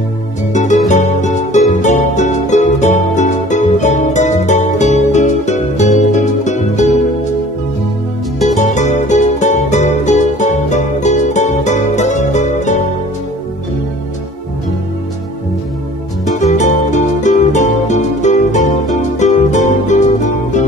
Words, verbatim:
(no speech)